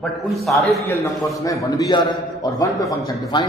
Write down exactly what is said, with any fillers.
but उन सारे real numbers में वन भी आ रहा है और वन पे फंक्शन डिफाइन